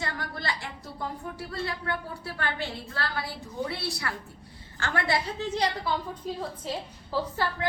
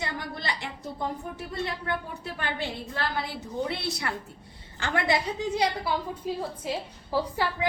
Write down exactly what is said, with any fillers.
জামাগুলা এত কমফোর্টেবলি আপনারা পরতে পারবেন, এগুলা মানে ধরেই শান্তি। আমার দেখাতে যে এত কমফোর্ট ফিল হচ্ছে, হোপস আপনারা